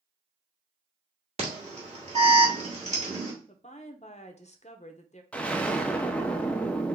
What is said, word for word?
So by and by, I discovered that there